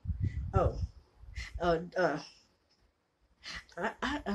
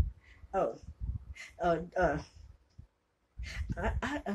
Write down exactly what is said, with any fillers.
Oh, uh, uh, I, I,